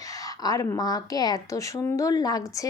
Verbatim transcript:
আর মাকে এত সুন্দর লাগছে